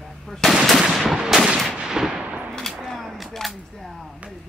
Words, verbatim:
Back pressure. He's down, he's down, he's down. There you go.